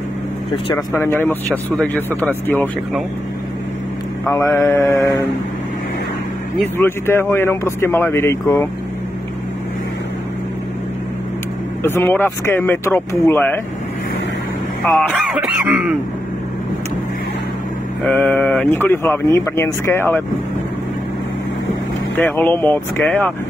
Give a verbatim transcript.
že včera jsme neměli moc času, takže se to nestihlo všechno. Ale nic důležitého, jenom prostě malé videjko z moravské metropole a e, nikoli hlavní brněnské, ale té holomócké a